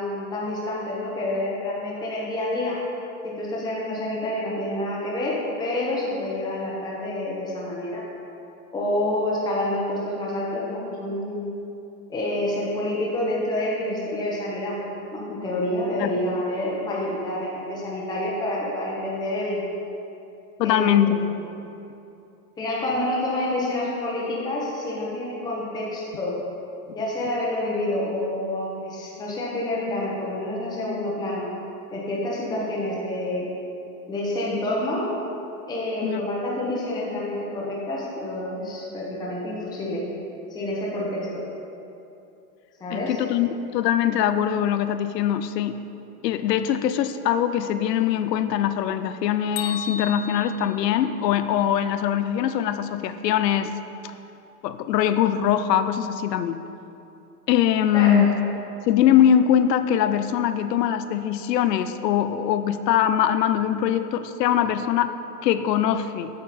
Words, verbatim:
tan distantes, ¿no? Que realmente en el día a día, si tú estás en el centro sanitario no tiene nada que ver, pero se puede llegar a adaptar de, de esa manera. O escalando a puestos más altos, ¿no? Pues un, eh, ser político dentro del Ministerio de Sanidad, ¿no? En teoría deberían haber mayoritariamente sanitarios para que puedan entender el... Totalmente. El, al final, cuando uno toma decisiones políticas, si no tiene contexto, ya sea haberlo vivido o aunque no sea en primer plano, por lo menos en segundo plano, de ciertas situaciones de, de ese entorno, eh, no. tomar las decisiones realmente correctas no, es prácticamente imposible sin ese contexto. ¿Sabes? Estoy total, totalmente de acuerdo con lo que estás diciendo, sí. Y de hecho es que eso es algo que se tiene muy en cuenta en las organizaciones internacionales también, o en, o en las organizaciones o en las asociaciones, rollo Cruz Roja, cosas así también. Eh, se tiene muy en cuenta que la persona que toma las decisiones o, o que está al mando de un proyecto sea una persona que conoce